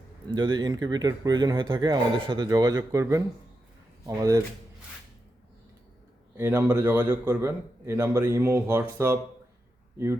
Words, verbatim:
যদি ইনকিউবেটর প্রয়োজন হয়ে থাকে আমাদের সাথে যোগাযোগ করবেন। আমাদের এই নাম্বারে যোগাযোগ করবেন। এই নাম্বারে ইমো, হোয়াটসঅ্যাপ, ইউটিউব